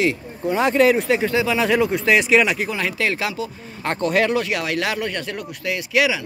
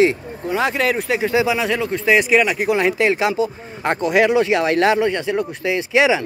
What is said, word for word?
Sí, ¿cómo va a creer usted que ustedes van a hacer lo que ustedes quieran aquí con la gente del campo? A cogerlos y a bailarlos y a hacer lo que ustedes quieran.